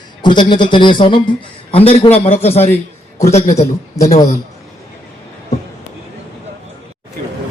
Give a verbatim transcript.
కృతజ్ఞతలు తెలియజేస్తా ఉన్నాం. అందరికీ కూడా మరొకసారి కృతజ్ఞతలు, ధన్యవాదాలు.